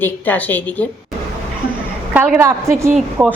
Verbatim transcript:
দেখতে আসে এইদিকে। কালকে রাত্রে কি